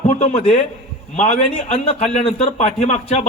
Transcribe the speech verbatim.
फोटोमध्ये माव्यानी अन्न खाल्ल्यानंतर पाठीमागच्या